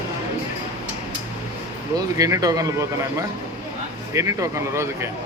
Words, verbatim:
రోజుకి ఎన్ని టోకన్లు పోతున్నాయమ్మా? ఎన్ని టోకన్లు రోజుకి?